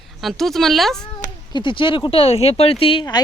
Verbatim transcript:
आणि तूच म्हणलास की ती चेरी कुठं हे पळती